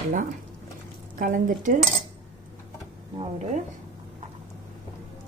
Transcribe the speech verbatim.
எல்லாம் கலந்துட்டு நான் ஒரு